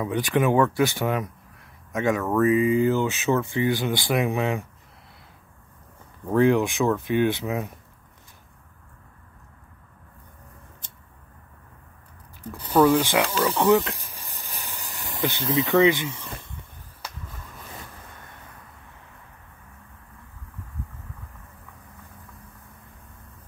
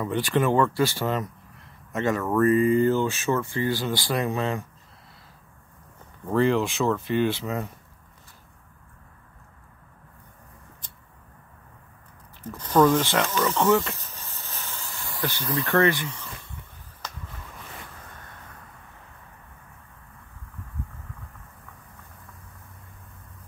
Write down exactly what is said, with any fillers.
But it's going to work this time. I got a real short fuse in this thing, man. Real short fuse, man. Throw this out real quick. This is going to be crazy.